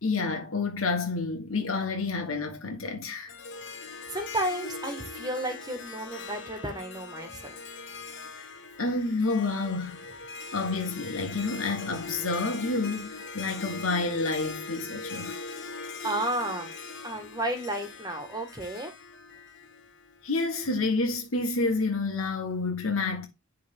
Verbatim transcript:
Yeah, oh, trust me, we already have enough content. Sometimes I feel like you know me better than I know myself. Um, oh wow. Obviously, like, you know, I've observed you like a wildlife researcher. Ah, um, wildlife now. Okay. Yes, rare species, you know, loud, dramatic,